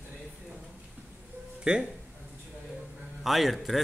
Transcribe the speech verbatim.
Che? Ah, il tre